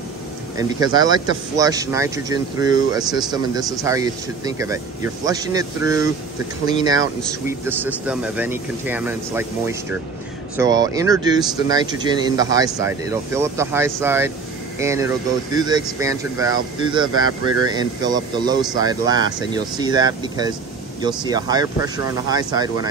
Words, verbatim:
And because I like to flush nitrogen through a system, and this is how you should think of it. You're flushing it through to clean out and sweep the system of any contaminants like moisture. So I'll introduce the nitrogen in the high side. It'll fill up the high side, and it'll go through the expansion valve, through the evaporator, and fill up the low side last. And you'll see that because you'll see a higher pressure on the high side when I